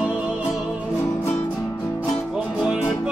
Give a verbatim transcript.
(no speech)